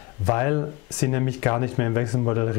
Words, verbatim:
weil sie nämlich gar nicht mehr im Wechselmodell